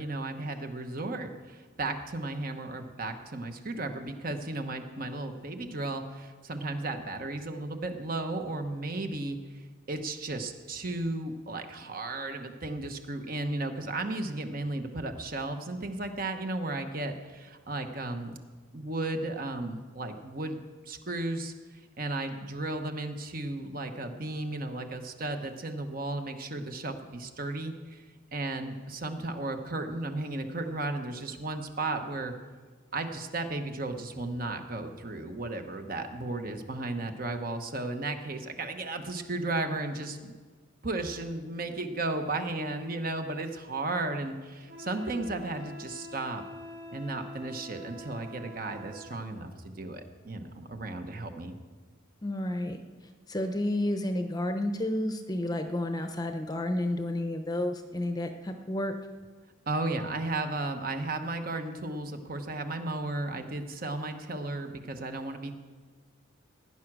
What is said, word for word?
You know, I've had to resort back to my hammer or back to my screwdriver because, you know, my, my little baby drill, sometimes that battery's a little bit low, or maybe it's just too like hard of a thing to screw in, you know, because I'm using it mainly to put up shelves and things like that, you know, where I get like um, wood, um, like wood screws, and I drill them into like a beam, you know, like a stud that's in the wall to make sure the shelf will be sturdy. And sometimes, or a curtain, I'm hanging a curtain rod, and there's just one spot where I just, that baby drill just will not go through whatever that board is behind that drywall. So in that case, I gotta get out the screwdriver and just push and make it go by hand, you know, but it's hard. And some things I've had to just stop and not finish it until I get a guy that's strong enough to do it, you know, around to help me. All right. So do you use any gardening tools? Do you like going outside and gardening, doing any of those, any of that type of work? Oh yeah, I have um, I have my garden tools. Of course, I have my mower. I did sell my tiller because I don't want to be